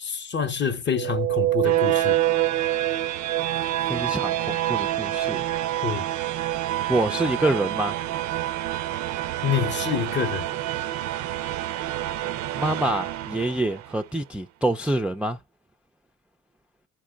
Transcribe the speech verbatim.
算是非常恐怖的故事。非常恐怖的故事。对，我是一个人吗？你是一个人。妈妈、爷爷和弟弟都是人吗？